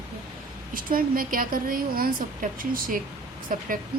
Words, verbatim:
student मैं क्या कर रही हूँ, ऑन सब्ट्रैक्शन शेक सब्ट्रैक्टिंग